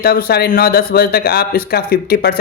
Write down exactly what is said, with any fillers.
तब साढ़े नौ दस बजे तक आप इसका फिफ्टी परसेंट